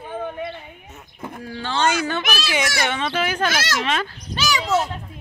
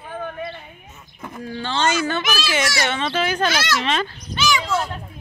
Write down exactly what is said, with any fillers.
No, y no, porque te, no te vayas a lastimar.